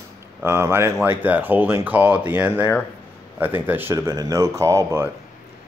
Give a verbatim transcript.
Um, I didn't like that holding call at the end there. I think that should have been a no call, but